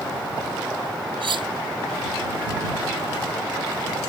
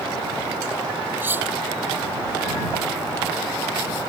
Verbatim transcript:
(no speech)